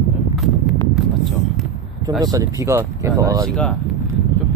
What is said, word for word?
좀 전까지 비가 계속 와가지고.